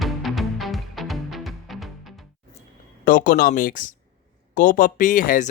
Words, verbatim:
Tokenomics. Coppa P has